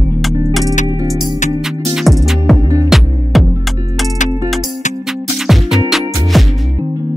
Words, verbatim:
(no speech)